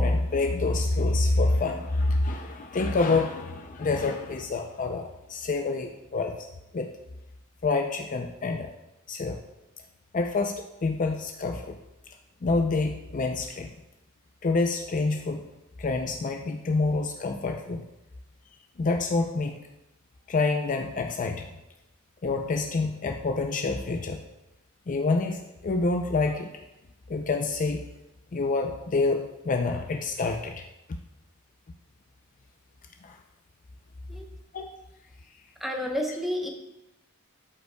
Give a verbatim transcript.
and break those rules for fun. Think about desert pizza or a savory rolls with fried chicken and syrup. At first, people scoffed. Now they mainstream. Today's strange food trends might be tomorrow's comfort food. That's what makes trying them exciting. You're testing a potential future. Even if you don't like it, you can say you were there when uh, it started. And honestly,